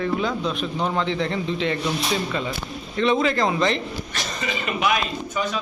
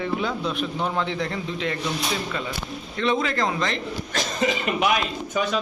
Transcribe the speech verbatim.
এগুলা দর্শক নরমাদি দেখেন দুইটা একদম সেম কালার। এগুলো উড়ে কেমন ভাই? ভাই ছয়